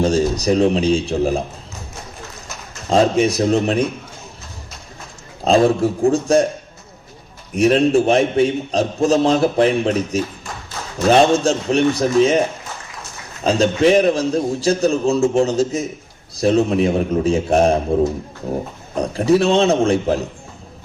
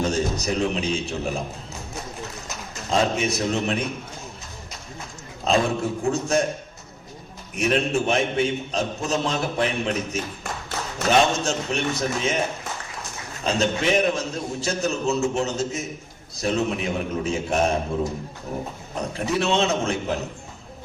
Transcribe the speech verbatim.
நமது செல்வமணியை சொல்லலாம். R K Selvamani அவருக்கு கொடுத்த இரண்டு வாய்ப்பையும் அற்புதமாக பயன்படுத்தி ராவுத்தர் பிலிம்ஸ் அந்த பேரை வந்து உச்சத்தில் கொண்டு போனதுக்கு செல்வமணி அவர்களுடைய கா ஒரு கடினமான உழைப்பாளி.